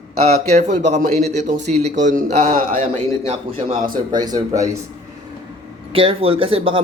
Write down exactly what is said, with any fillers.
uh, careful, baka mainit itong silicone. Ah, ay, mainit nga po siya mga ka-surprise, surprise. Careful kasi baka